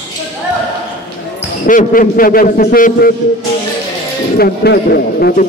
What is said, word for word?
San Pedro.